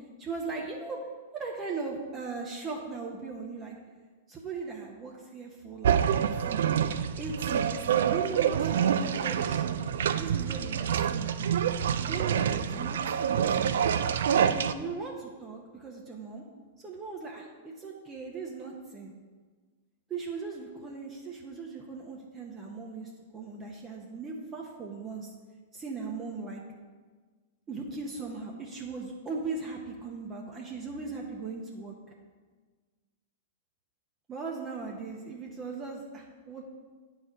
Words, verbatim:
She was like, you know, what kind of uh, shock that will be on you, like somebody that works here for like eight years, really you want to talk because it's your mom. So the mom was like, it's okay, there's nothing. So she was just recalling, she said she was just recalling all the times her mom used to come home, that she has never for once seen her mom like looking somehow. She was always happy coming back, and she's always happy going to work. But us nowadays, if it was us, what